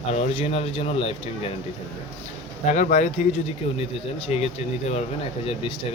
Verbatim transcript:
আর অরিজিনালের জন্য life time guarantee থাকবে। ঢাকার বাইরে থেকে যদি কেউ নিতে চান সেই ক্ষেত্রে নিতে পারবেন এক হাজার বিশ টাকা